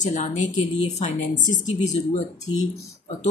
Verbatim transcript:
चलाने के लिए फाइनेंसिस की भी ज़रूरत थी, और तो